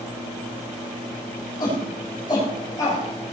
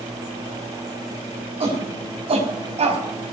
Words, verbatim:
(no speech)